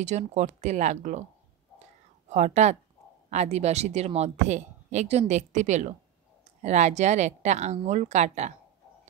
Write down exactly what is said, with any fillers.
আয়োজন করতে লাগলো। হঠাৎ আদিবাসীদের মধ্যে একজন দেখতে পেল রাজার একটা আঙুল কাটা।